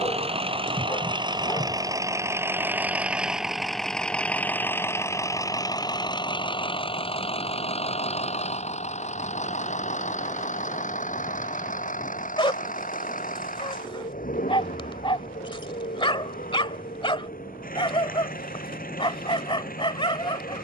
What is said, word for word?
(no speech)